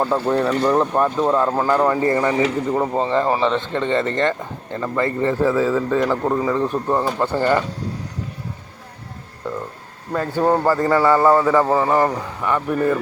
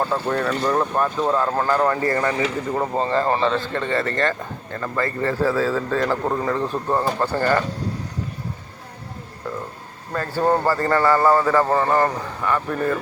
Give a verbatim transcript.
ஓட்டக்கூடிய நண்பர்களை பார்த்து ஒரு அரை மணி நேரம் வண்டி எங்கன்னா நிறுத்திட்டு கூட போங்க, ஒன்றும் ரிஸ்க் எடுக்காதீங்க. ஏன்னா பைக் ரேஸு அது எதுன்ட்டு எனக்கு குறுக்கு நெடுக்க சுற்றுவாங்க பசங்க. மேக்ஸிமம் பார்த்திங்கன்னா நான்லாம் வந்து என்ன பண்ணுவேன்னா ஹாப்பி நியூ இயர்